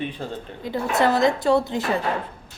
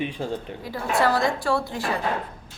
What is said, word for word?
ত্রিশ হাজার টাকা। এটা হচ্ছে আমাদের চৌত্রিশ হাজার।